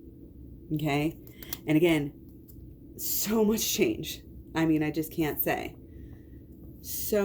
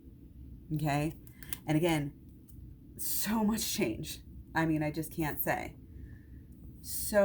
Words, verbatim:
Okay. And again, so much change. I mean, I just can't say. So